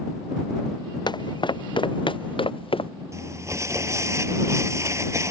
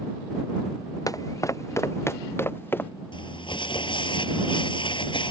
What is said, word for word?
(no speech)